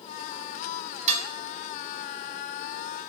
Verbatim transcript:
(no speech)